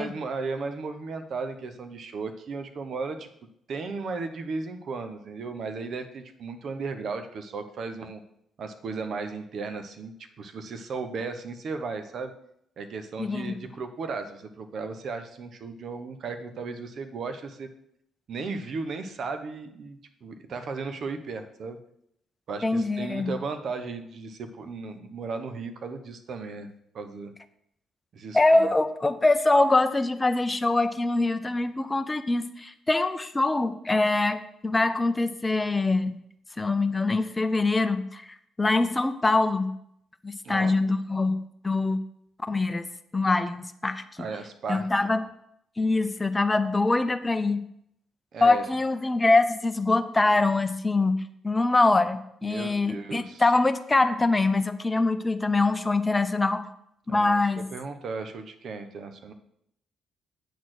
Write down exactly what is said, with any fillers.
Aí é mais movimentado em questão de show. Aqui onde que eu moro, tipo, tem, mas é de vez em quando, entendeu? Mas aí deve ter, tipo, muito underground, pessoal que faz um, umas coisas mais internas, assim. Tipo, se você souber, assim, você vai, sabe? É questão de, de Uhum. procurar. Se você procurar, você acha, assim, um show de algum cara que talvez você goste, você nem viu, nem sabe e, e, tipo, e tá fazendo um show aí perto, sabe? Eu acho que isso tem muita Entendi. vantagem aí de ser, po- no- morar no Rio por causa disso também, né? Por causa desses É, pontos. o, o pessoal gosta de fazer show aqui no Rio também por conta disso. Tem um show é, que vai acontecer, se eu não me engano, em fevereiro, lá em São Paulo, no Ó, estádio do, do Palmeiras, no Allianz Parque. aí as Eu parques. tava, isso, eu tava doida pra ir. Só que É, os ingressos esgotaram, assim, em uma hora. meu E, e Deus. tava muito caro também, mas eu queria muito ir também a um show internacional. É, isso que eu ia Mas perguntar, show de quem? Internacional?